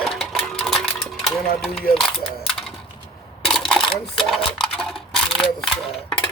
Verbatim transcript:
Then I do the other side. One side, and the other side.